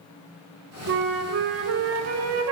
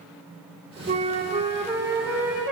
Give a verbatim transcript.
(no speech)